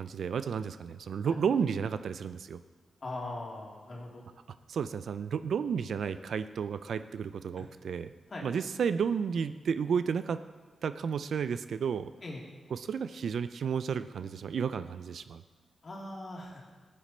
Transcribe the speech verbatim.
感じで割と何ですかね、その論理じゃなかったりするんですよ。ああ、なるほど。あ、そうですね、その論理じゃない回答が返ってくることが多くて、はい、まあ、実際論理で動いてなかったかもしれないですけど、ええ、こうそれが非常に気持ち悪く感じてしまう、違和感を感じてしまう。ああ。